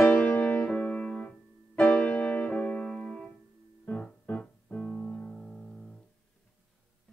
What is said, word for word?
(no speech)